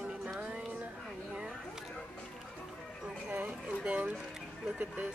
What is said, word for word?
ninety-nine right here. Okay, and then look at this.